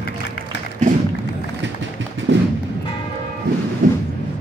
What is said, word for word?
(no speech)